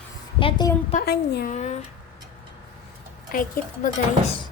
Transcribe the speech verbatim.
Ito yung paa niya. Ay, kita ba guys?